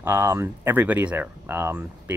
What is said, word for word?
Um, everybody's there. Um,